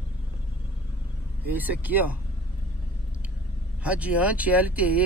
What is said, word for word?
Esse aqui, ó. Radiante L T E.